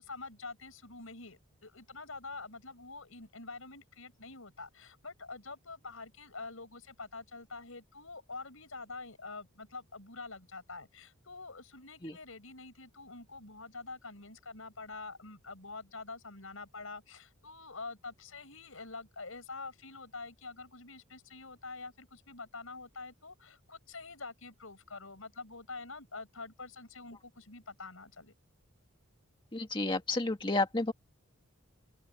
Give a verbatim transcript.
समझ जाते हैं शुरू में ही। इ इतना ज़्यादा मतलब वो इन एनवायरनमेंट क्रिएट नहीं होता। बट जब बाहर के अ, लोगों से पता चलता है तो और भी ज़्यादा अ, मतलब बुरा लग जाता है। तो सुनने के जी, लिए रेडी नहीं थे तो उनको बहुत ज़्यादा कन्विंस करना पड़ा, उम, अ, बहुत ज़्यादा समझाना पड़ा। तो अ, तब से ही लग ऐसा फ़ील होता है कि अगर कुछ भी स्पेस चाहिए होता है या फिर कुछ भी बताना होता है तो खुद से ही जाके प्रूव करो। मतलब होता है ना, अ, थर्ड पर्सन से उनको कुछ भी पता ना चले। जी, जी, एब्सोल्युटली आपने